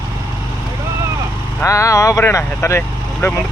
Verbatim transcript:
ಹಾಂ ಹಾಂ ಬರೋಣ ತಲೆ ಮುಂದೆ